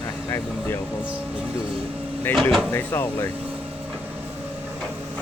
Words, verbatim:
ได้มุมเดียวผมผมดูในหลืบในซอกเลย